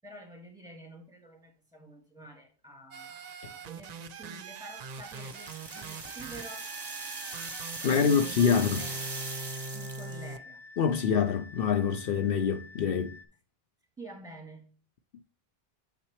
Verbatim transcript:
Però le voglio dire che non credo che noi possiamo continuare a, a vedere, quindi le farò sapere che scriverò magari uno psichiatra, un collega. Uno psichiatra, magari forse è meglio, direi. Stia bene.